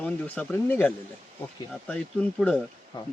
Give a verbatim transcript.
दोन दिवसापर्यंत निघालेलं आहे. ओके. आता इथून पुढं